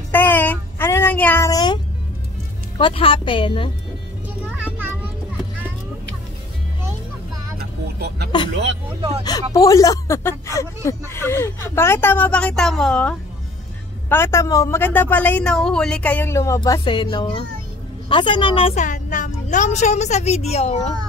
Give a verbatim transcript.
Te, ano nangyari? What happened? Naputo, napulot. Pulot. Pakita mo, pakita mo. Pakita mo, maganda pala yung nauhuli kayong lumabas eh, no? Asan na, nasan? Nom, show mo sa video.